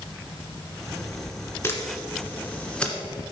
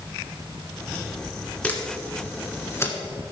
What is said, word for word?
(no speech)